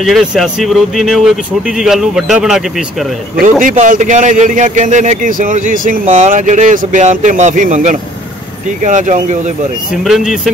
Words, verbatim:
ਜਿਹੜੇ ਸਿਆਸੀ ਵਿਰੋਧੀ ਨੇ ਉਹ ਇੱਕ ਛੋਟੀ ਜੀ ਗੱਲ ਨੂੰ ਵੱਡਾ ਬਣਾ ਕੇ ਪੇਸ਼ ਕਰ ਰਹੇ। ਵਿਰੋਧੀ ਪਾਰਟੀਆਂ ਨੇ ਜਿਹੜੀਆਂ ਕਹਿੰਦੇ ਨੇ ਕਿ ਸਿਮਰਨਜੀਤ ਸਿੰਘ ਮਾਨ ਆ ਜਿਹੜੇ ਇਸ ਬਿਆਨ ਤੇ ਮਾਫੀ ਮੰਗਣ, ਕੀ ਕਹਿਣਾ ਚਾਹੋਗੇ ਉਹਦੇ ਬਾਰੇ? ਸਿਮਰਨਜੀਤ ਸਿੰਘ